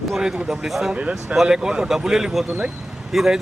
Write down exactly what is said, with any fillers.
ఇంకో రైతుకు డబ్బులు ఇస్తాను, వాళ్ళ అకౌంట్లో డబ్బులు వెళ్ళిపోతున్నాయి. ఈ రైతు